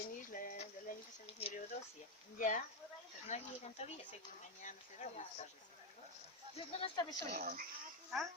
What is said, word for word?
Venirla, del año que se les murió Rosia. Ya. Pero nadie le contó bien, sé que mañana se va a mostrar. Yo no estaba solito. ¿Ah?